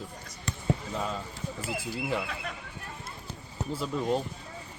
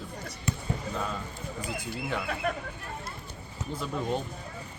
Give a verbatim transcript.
на позицію вінгера. Ну, забив гол.